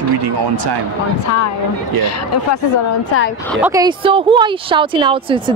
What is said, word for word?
reading on time. On time. Yeah. Emphasis on on time. Yeah. Okay, so who are you shouting out to today?